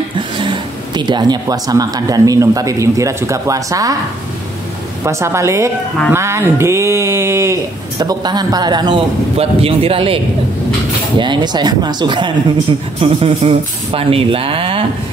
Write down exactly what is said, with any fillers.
Tidak hanya puasa makan dan minum, tapi Biung Dira juga puasa. Puasa apa, Lik? Mandi. Mandi. Tepuk tangan para anu buat Biung Dira, Lik. Ya, ini saya masukkan vanila.